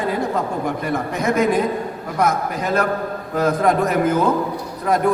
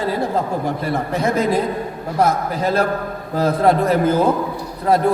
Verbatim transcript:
Ini nampak apa? Bapak, bapak, bapak, bapak, bapak, bapak, bapak, bapak, bapak, bapak, bapak, bapak,